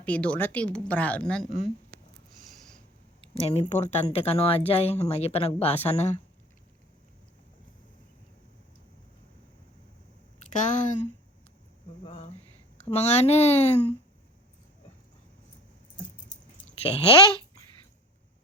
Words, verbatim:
Pido na ti bubraanan. Hmm? Nem importante kano ajay. May pa nagbasa na. Kan. Kamanganan. Kehe.